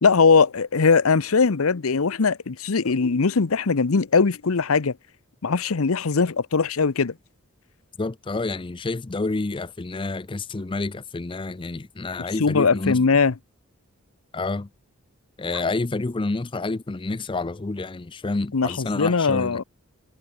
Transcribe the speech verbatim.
لا هو هي انا مش فاهم بجد ايه، واحنا السيزون- الموسم ده احنا جامدين قوي في كل حاجه. ما اعرفش احنا ليه حظنا في الابطال وحش قوي كده. بالظبط اه، يعني شايف الدوري قفلناه، كاس الملك قفلناه، يعني احنا اي فريق السوبر كنا ندخل. قفلناه. اه. آه، اي فريق كنا ندخل عادي كنا بنكسب على طول، يعني مش فاهم احنا حظنا حظنا وحش أوي.